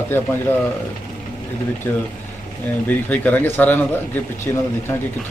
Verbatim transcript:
ਤੇ ਆਪਾਂ ਜਿਹੜਾ ਇਹਦੇ ਵਿੱਚ ਵੈਰੀਫਾਈ ਕਰਾਂਗੇ ਸਾਰਾ ਇਹਨਾਂ ਦਾ, ਅੱਗੇ ਪਿੱਛੇ ਇਹਨਾਂ ਦਾ ਦੇਖਾਂਗੇ ਕਿ